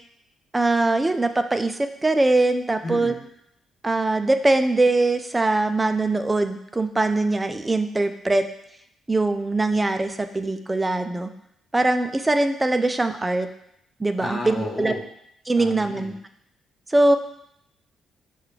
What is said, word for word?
Ah, yun napapaisip ka rin tapos, Mm. ah, depende sa manonood kung paano niya i-interpret yung nangyari sa pelikula 'no. Parang isa rin talaga siyang art, 'di ba ang Ah, pelikula oo. sining naman. Sabagay. So